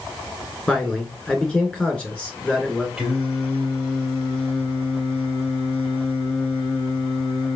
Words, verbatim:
Finally, I became conscious that it went